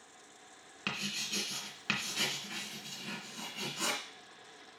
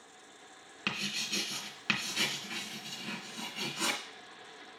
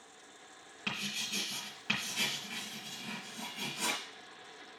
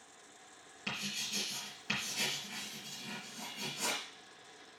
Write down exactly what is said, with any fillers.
(no speech)